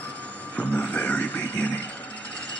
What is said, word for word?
From the very beginning,